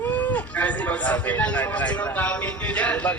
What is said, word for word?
Kasi pag sa pinang mga gamit nyo dyan.